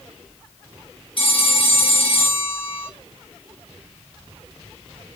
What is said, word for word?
(no speech)